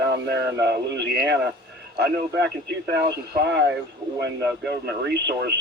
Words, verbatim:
down there in uh, Louisiana. I know back in two thousand five when uh, government resources